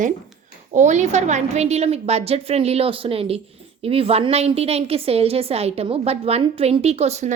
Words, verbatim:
Then only for one ట్వంటీలో మీకు budget ఫ్రెండ్లీలో వస్తున్నాయండి. ఇవి వన్ నైంటీ నైన్కి సేల్ చేసే ఐటము, బట్ వన్ ట్వంటీకి వస్తుంది.